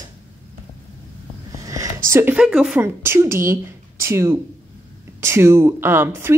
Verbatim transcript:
So if I go from two D to, to um, three